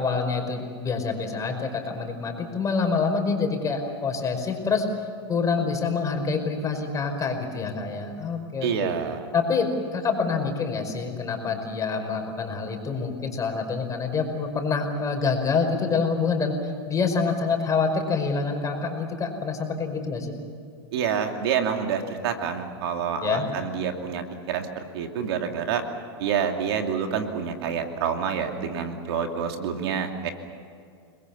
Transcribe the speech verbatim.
awalnya itu biasa-biasa aja, Kakak menikmati, cuma lama-lama dia jadi kayak posesif, terus kurang bisa menghargai privasi Kakak gitu ya, Kak, ya? Oke oke. Iya. Tapi Kakak pernah mikir nggak sih kenapa dia melakukan hal itu? Mungkin salah satunya karena dia pernah, eee, gagal gitu dalam hubungan dan dia sangat-sangat khawatir kehilangan Kakak gitu, Kak. Pernah sampai kayak gitu nggak sih? Iya, dia emang udah cerita kan kalau alasan Ya? dia punya pikiran seperti itu gara-gara ya dia dulu kan punya kayak trauma ya dengan cowok-cowok sebelumnya, kayak